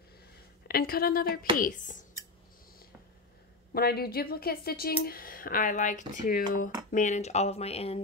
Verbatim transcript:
and cut another piece. When I do duplicate stitching, I like to manage all of my ends